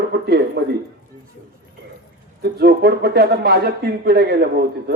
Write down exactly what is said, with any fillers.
झोपडपट्टी आहे मध्ये ती झोपडपट्टी आता माझ्या तीन पिढ्या गेल्या भाऊ तिथं